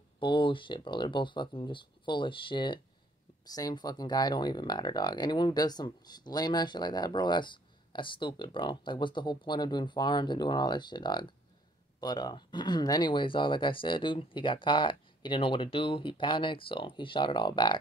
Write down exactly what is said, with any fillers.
Bullshit, bro. They're both fucking just full of shit. Same fucking guy, don't even matter, dog. Anyone who does some lame ass shit like that, bro, that's that's stupid, bro. Like, what's the whole point of doing farms and doing all that shit, dog? But, uh, anyways, dog, like I said, dude, he got caught. He didn't know what to do. He panicked, so he shot it all back.